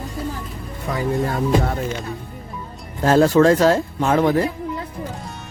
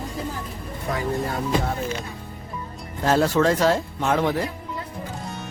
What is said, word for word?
Finally आम्ही जा रहे याला सोडायचं आहे महाडमध्ये.